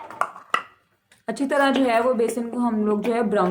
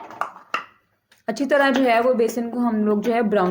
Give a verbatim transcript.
अच्छी तरह जो है वो बेसन को हम लोग जो है ब्राउन